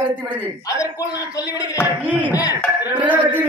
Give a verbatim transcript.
அதற்குள் நான் சொல்லி விடுகிறேன்.